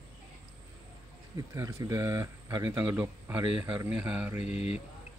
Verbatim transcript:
Sekitar sudah hari ini tanggal dua hari hari ini hari